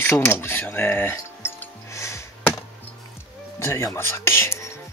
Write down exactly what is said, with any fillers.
そうなんですよね。で、山崎。